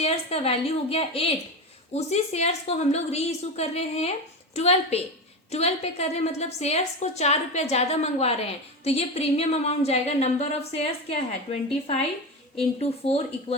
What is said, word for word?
shares का value हो गया एट, उसी शेयर्स को हम लोग री इशू कर रहे हैं ट्वेल्व पे, ट्वेल्व पे कर रहे हैं मतलब शेयर्स को चार रुपया ज्यादा मंगवा रहे हैं, तो ये प्रीमियम अमाउंट जाएगा, नंबर ऑफ शेयर्स क्या है twenty five into four equal